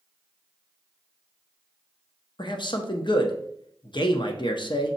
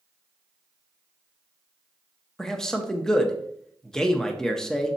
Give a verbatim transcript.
Perhaps something good. Game, I dare say.